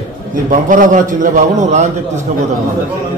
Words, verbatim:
నీ bumper offer వచ్చిందిరా బాబు, నువ్వు రా అని చెప్పి తీసుకుపోతాను.